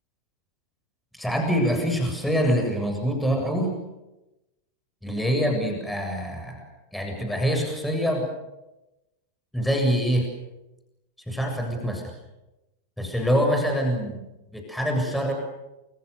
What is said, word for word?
ساعات بيبقى في شخصية اللي اللي مظبوطة قوي، اللي هي بيبقى يعني بتبقى هي شخصية زي ايه، مش مش عارف اديك مثلا، بس اللي هو مثلا بتحارب الشر